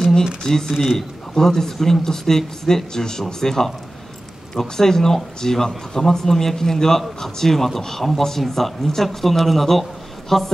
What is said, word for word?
に ジースリー 函館スプリントステークスで重賞制覇、ろくさい児の ジーワン 高松宮記念では勝ち馬と半馬審査に着となるなど、はっさい